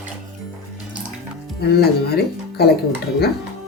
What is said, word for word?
நல்லா இந்த மாதிரி கலக்கி விட்டுருங்க.